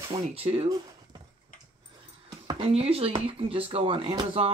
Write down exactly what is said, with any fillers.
twenty-two. And usually you can just go on Amazon